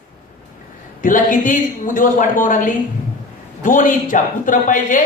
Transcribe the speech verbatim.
तिला किती दिवस वाट पाहावी लागली? दोन इच्छा, पुत्र पाहिजे